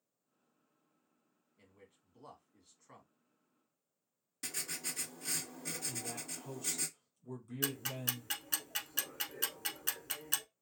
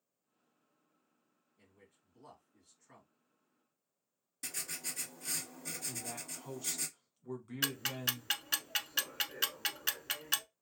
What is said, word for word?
in which bluff is trump. In that post were bearded men